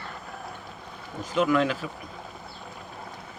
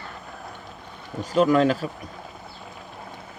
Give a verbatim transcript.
ลดหน่อยนะครับ